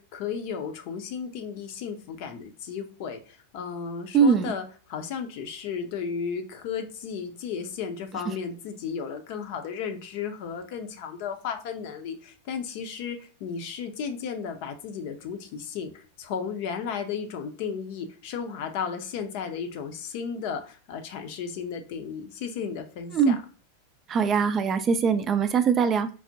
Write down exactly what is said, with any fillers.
可以有重新定义幸福感的机会。嗯，说的好像只是对于科技界限这方面自己有了更好的认知和更强的划分能力，但其实你是渐渐的把自己的主体性从原来的一种定义升华到了现在的一种新的呃阐释新的定义。谢谢你的分享。嗯，好呀好呀，谢谢你，我们下次再聊。